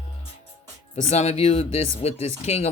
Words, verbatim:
For some of you, this with this King of